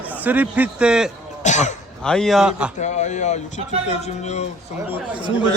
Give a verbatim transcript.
쓰리피 때 아이야 아. 아이야 육십칠 대 육십육 승부 승부